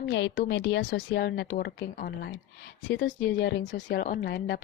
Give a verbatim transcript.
yaitu media sosial networking online. Situs jejaring sosial online dapat